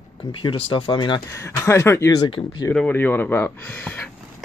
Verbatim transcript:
computer stuff. I mean, I, I don't use a computer. What are you on about?